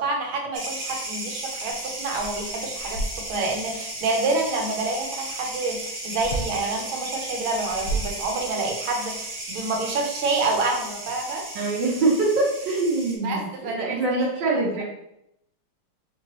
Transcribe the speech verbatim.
طبعا حد ما يكونش حد بيشرب حاجات سخنه او ما بيحبش الحاجات السخنه، لان نادرا لما بلاقي مثلا حد زي يعني انا مثلا بشرب شاي بلبن على طول، بس عمري ما لقيت حد ما بيشربش شاي او قهوه، فاهمه؟ بس فده احنا بنختلف.